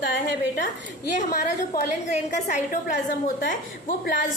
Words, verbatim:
है बेटा, ये हमारा जो पॉलन ग्रेन का साइटोप्लाज्म होता है वो प्लाज्मा